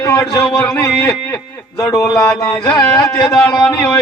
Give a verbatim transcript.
વર્ષની જડોલાની છે જે દાડાની હોય